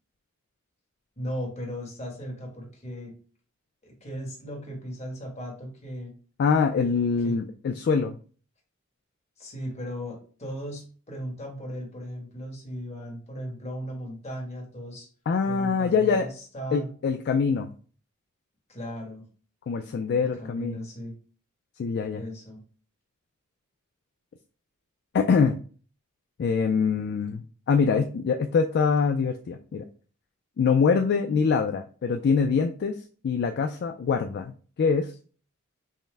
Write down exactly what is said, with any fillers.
No, pero está cerca porque ¿qué es lo que pisa el zapato que, Ah, que el, el suelo. sí, pero todos preguntan por él, por ejemplo, si van, por ejemplo, a una montaña, todos Ah, ya, preguntan dónde ya. está. El, el camino, Claro, como el el sendero, el camino, camino. sí, Sí, ya, ya. eso. Em, ah, mira, es- ya, esta está divertida. Mira. No muerde ni ladra, pero tiene dientes y la casa guarda. ¿Qué es?